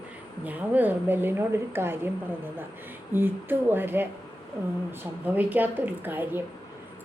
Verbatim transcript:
ഞാൻ വേർബെല്ലിനോടൊരു കാര്യം പറഞ്ഞതാണ്, ഇതുവരെ സംഭവിക്കാത്തൊരു കാര്യം.